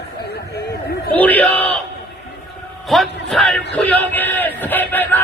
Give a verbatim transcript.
무려 검찰 구역의 세 배나